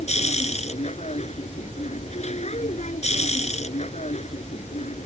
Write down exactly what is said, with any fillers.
(no speech)